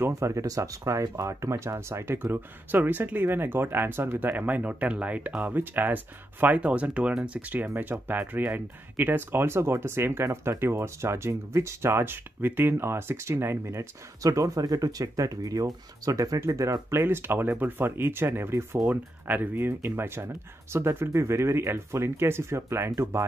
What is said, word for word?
don't forget to subscribe uh, to my channel SciTech Guru. So recently even I got hands on with the M I Note ten Lite, uh, which has five thousand two hundred sixty milliamp hours of battery, and it has also got the same kind of thirty watts charging, which charged within uh, sixty-nine minutes. So don't forget to check that video. So definitely there are playlists available for each and every phone I reviewing in my channel, so that will be very very helpful in case if you are planning to buy